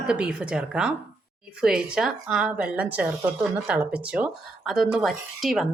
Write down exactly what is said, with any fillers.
നമുക്ക് ബീഫ് ചേർക്കാം. ബീഫ് കഴിച്ച ആ വെള്ളം ചേർത്തോട്ട് ഒന്ന് തിളപ്പിച്ചു. അതൊന്ന് വറ്റി വന്ന്